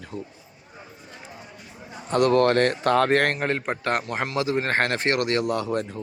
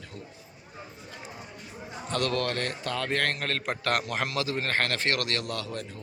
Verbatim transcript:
അതുപോലെ താബിഈങ്ങളിൽപ്പെട്ട മുഹമ്മദ് ബിൻ ഹനഫി റളിയല്ലാഹു അൻഹു,